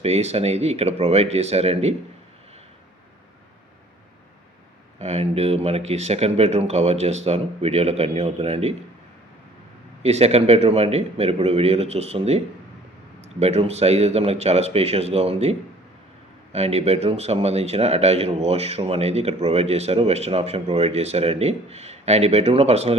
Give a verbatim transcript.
Space అనేది ఇక్కడ provide చేశారండి. అండ్ మనకి సెకండ్ బెడ్రూమ్ కవర్ చేస్తాను, వీడియోలో కంటిన్యూ అవుతుందండి. ఈ సెకండ్ బెడ్రూమ్ అండి మీరు ఇప్పుడు వీడియోలో చూస్తుంది. బెడ్రూమ్ సైజ్ అయితే మనకి చాలా స్పేషియస్గా ఉంది. అండ్ ఈ బెడ్రూమ్కి సంబంధించిన అటాచ్డ్ వాష్రూమ్ అనేది ఇక్కడ ప్రొవైడ్ చేశారు, వెస్టర్న్ ఆప్షన్ ప్రొవైడ్ చేశారండి. అండ్ ఈ బెడ్రూమ్లో పర్సనల్గా